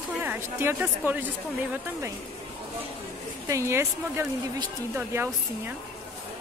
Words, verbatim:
reais. Tem outras cores disponíveis também. Tem esse modelinho de vestido, ó, de alcinha.